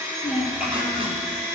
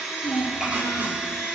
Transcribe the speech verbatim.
Thank you.